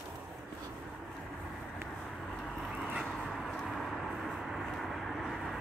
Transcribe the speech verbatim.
(no speech)